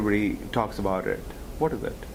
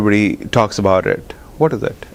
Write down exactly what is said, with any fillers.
Everybody talks about it. What is it?